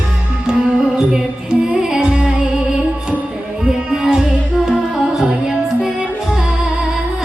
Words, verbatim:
เก็บแค่ไหนแต่ยังไงก็ยัง